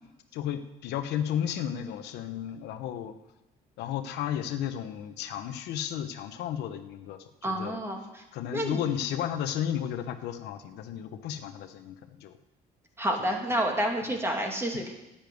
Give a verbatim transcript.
就会比较偏中性的那种声音，然后然后他也是那种强叙事强创作的音乐歌手，觉得可能如果你习惯他的声音，你会觉得他歌很好听，但是你如果不喜欢他的声音，可能就好的，那我待会去找来试试。